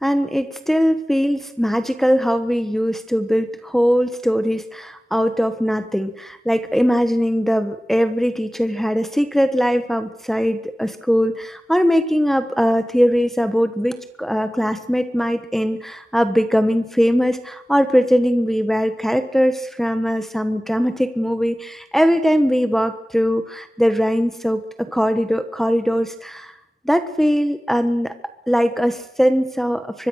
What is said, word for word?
And it still feels magical how we used to build whole stories out of nothing. Like imagining the every teacher had a secret life outside a school, or making up uh, theories about which uh, classmate might end up becoming famous, or pretending we were characters from uh, some dramatic movie every time we walked through the rain-soaked uh, corridor- corridors that feel and like a sense of